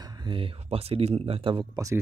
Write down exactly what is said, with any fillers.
É, o parceiro nós tava com o parceiro